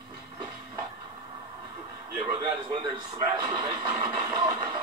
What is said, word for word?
Yeah, bro, then I just went there to smash the face.